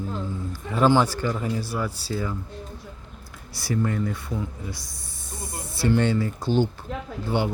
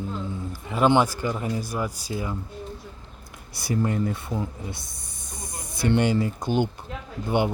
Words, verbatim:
Громадська організація Сімейний фонд, Сімейний клуб два